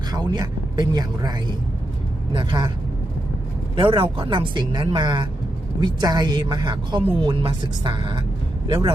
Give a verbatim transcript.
เขาเนี่ยเป็นอย่างไรนะคะแล้วเราก็นำสิ่งนั้นมาวิจัยมาหาข้อมูลมาศึกษาแล้วเรา